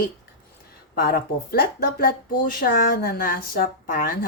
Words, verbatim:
para po flat na flat po siya na nasa pan